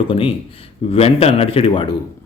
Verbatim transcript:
కొని వెంట నడిచెడివాడు.